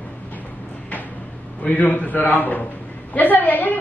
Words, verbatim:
What are you doing with this red envelope? Ya sabía, ya